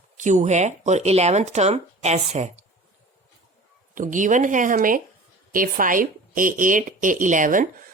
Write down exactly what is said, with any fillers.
Q है और eleventh term S है। तो गिवन है हमें ए फाइव, ए एट, ए इलेवन